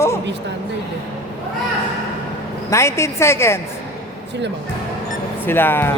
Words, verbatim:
Hindi standard eh. nineteen seconds. Sila ba? Sila.